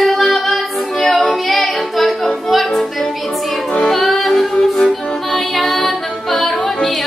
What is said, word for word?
Целоваться не умею, только в форте до пяти. Подружка моя на пороге